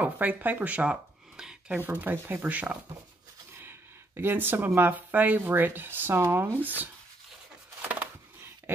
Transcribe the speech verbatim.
Oh, Faith Paper Shop. Came from Faith Paper Shop. Again, some of my favorite songs.